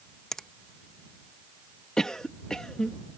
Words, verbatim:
(no speech)